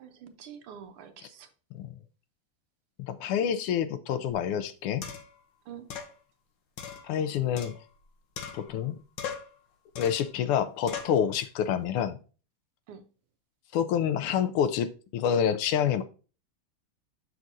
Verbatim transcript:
팔 센티미터? 어, 알겠어. 음. 일단 파이지부터 좀 알려줄게. 응. 파이지는 보통 레시피가 버터 오십 그램이랑 응. 소금 한 꼬집, 이거는 그냥 취향에